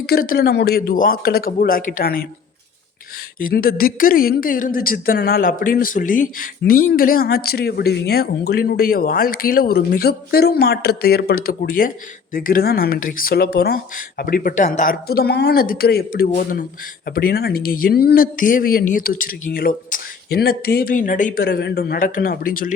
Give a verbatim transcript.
சீக்கிரத்தில் நம்முடைய துவாக்களை கபூல் ஆக்கிட்டானே. இந்த திக்கர் எங்கே இருந்துச்சு இத்தனை நாள் அப்படின்னு சொல்லி நீங்களே ஆச்சரியப்படுவீங்க. உங்களினுடைய வாழ்க்கையில் ஒரு மிக பெரும் மாற்றத்தை ஏற்படுத்தக்கூடிய திக்கர் தான் நாம் இன்றைக்கு சொல்ல போகிறோம். அப்படிப்பட்ட அந்த அற்புதமான திக்கரை எப்படி ஓதணும் அப்படின்னா, நீங்கள் என்ன தேவையை நியத்து வச்சுருக்கீங்களோ, என்ன தேவை நடைபெற வேண்டும் நடக்கணும் அப்படின்னு சொல்லி